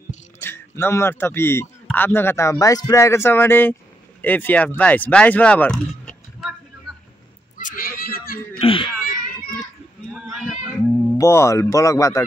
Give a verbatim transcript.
number थपी आफ्नो खातामा बाइस पुऱ्याएको छ भने एफएफ बाइस बाइस बराबर बल ब्लकबाट